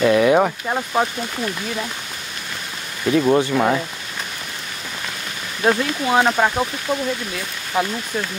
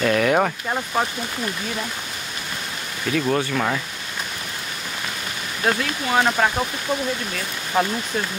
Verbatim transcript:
É, ué. Porque elas podem confundir, né? Perigoso demais. É. Das vinte e um anos pra cá eu fico com o rede mesmo. Falo, nunca vocês